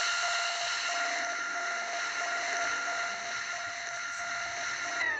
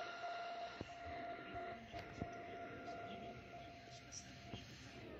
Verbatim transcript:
(no speech)